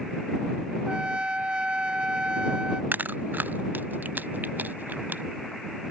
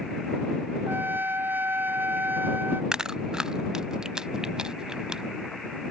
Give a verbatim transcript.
(no speech)